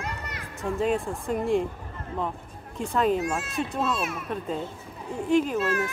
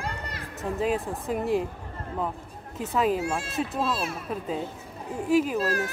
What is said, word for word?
전쟁에서 승리, 뭐 기상이 막 출중하고 뭐 그럴 때 이기고 있는